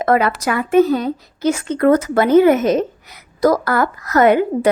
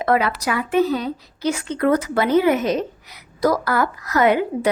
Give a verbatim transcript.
और आप चाहते हैं कि इसकी ग्रोथ बनी रहे तो आप हर